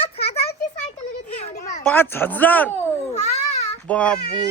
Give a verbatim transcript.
पाच हजारची सायकल घेतली. पाच हजार बाबू.